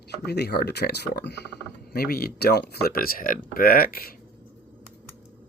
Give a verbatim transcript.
It's really hard to transform. Maybe you don't flip his head back.